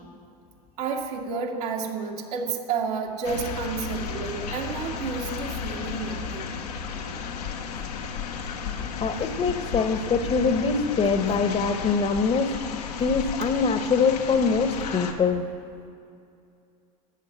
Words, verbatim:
I figured as much. It's uh, just unsettling. I'm not used to feeling nothing. Uh, it makes sense that you would be scared by that. Numbness feels unnatural for most people.